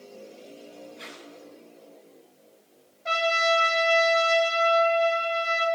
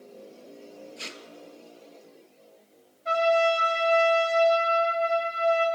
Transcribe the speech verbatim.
(no speech)